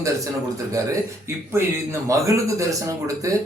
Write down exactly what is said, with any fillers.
தரிசனம் கொடுத்திருக்காரு. இப்ப இந்த மகளுக்கு தரிசனம் கொடுத்து